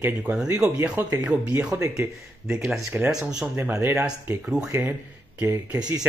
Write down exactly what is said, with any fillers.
Que cuando digo viejo, te digo viejo de que, de que las escaleras aún son de maderas, que crujen, que, que sí se